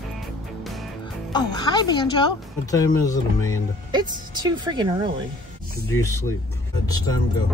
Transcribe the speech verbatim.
Oh, hi, Banjo. What time is it, Amanda? It's too freaking early. Did you sleep? It's time to go.